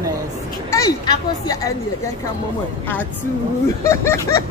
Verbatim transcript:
Hey, I can see any young moment at two.